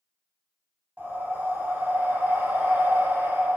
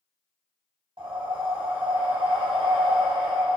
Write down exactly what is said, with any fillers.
(no speech)